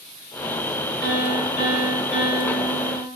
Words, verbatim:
(no speech)